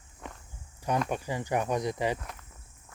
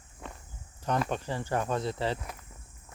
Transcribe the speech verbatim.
छान पक्ष्यांचे आवाज येत आहेत.